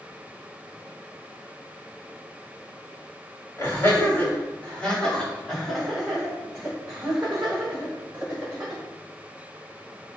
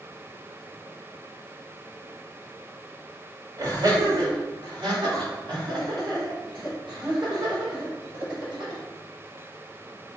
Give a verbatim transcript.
That doesn't...